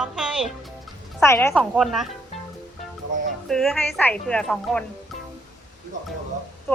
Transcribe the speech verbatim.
ร้องให้ใส่ได้สองคนนะซื้อให้ใส่เผื่อสองคน